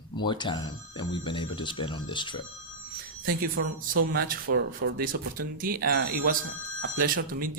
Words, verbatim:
more time than we've been able to spend on this trip. Thank you for so much for, for this opportunity. Uh, it was a pleasure to meet